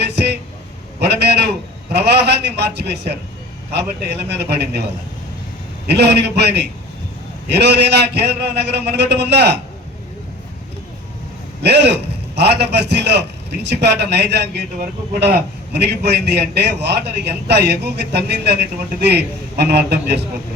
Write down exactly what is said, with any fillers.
చేసి బుడమేరు ప్రవాహాన్ని మార్చివేశారు కాబట్టి ఇళ్ళ మీద పడింది. వాళ్ళ ఇల్లు ఉనిగిపోయినాయి. ఈ రోజైనా కేంద్ర నగరం మనగొట్టు ఉందా? లేదు. పాత బస్తీలో వించిపేట నైజాం గేట్ వరకు కూడా మునిగిపోయింది అంటే వాటర్ ఎంత ఎగువకి తన్నింది అనేటువంటిది మనం అర్థం చేసుకోవచ్చు.